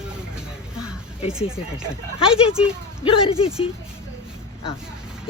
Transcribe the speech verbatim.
ഒരു ചേച്ചി ഹായ് ചേച്ചി ഇവിടെ വരും ചേച്ചി ആ